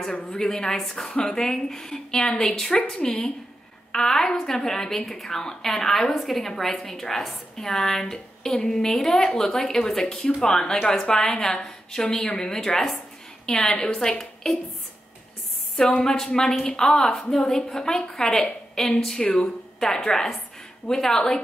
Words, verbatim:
a really nice clothing, and they tricked me. I was gonna put it in my bank account, and I was getting a bridesmaid dress, and it made it look like it was a coupon. Like I was buying a show me your moo-moo dress, and it was like, it's so much money off. No, they put my credit into that dress without like